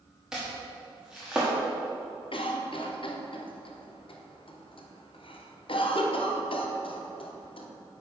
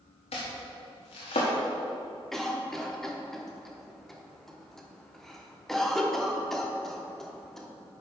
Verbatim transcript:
(no speech)